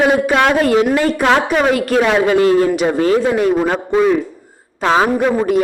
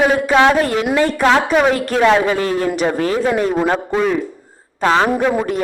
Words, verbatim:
களுக்காக என்னை காக்க வைக்கிறார்களே என்ற வேதனை உனக்குள் தாங்க முடியாது.